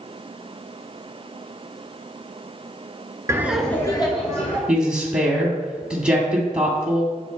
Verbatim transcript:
He is a spare, dejected, thoughtful,